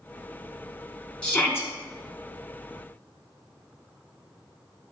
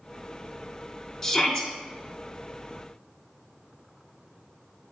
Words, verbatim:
Shit!